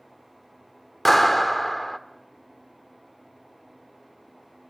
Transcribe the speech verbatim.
(no speech)